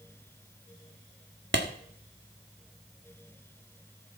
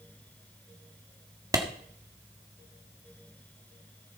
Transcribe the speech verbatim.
(no speech)